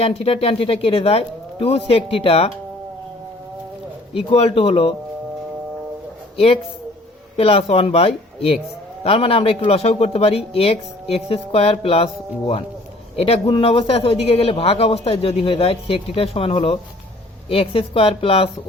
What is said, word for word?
Tan theta tan theta কেটে যায়, two sec theta equal to হলো x plus one by x. তার মানে আমরা একটু লসাগু করতে পারি, x x square plus one. এটা গুণন অবস্থায় আছে, ওইদিকে গেলে ভাগ অবস্থায় যদি হয়ে যায় সেক থিটার সমান হলো এক্স স্কোয়ার প্লাস